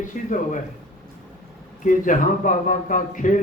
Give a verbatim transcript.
ऐसी तो है कि जहाँ बाबा का खेल